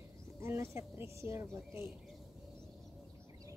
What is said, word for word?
Ano siya, treasure ba kay